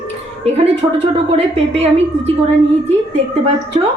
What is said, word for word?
এখানে ছোট ছোট করে পেঁপে আমি কুচি করে নিয়েছি, দেখতে পাচ্ছ।